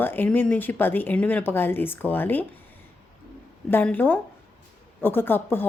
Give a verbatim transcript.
ఎనిమిది నుంచి పది ఎండుమిరపకాయలు తీసుకోవాలి. దాంట్లో ఒక కప్పు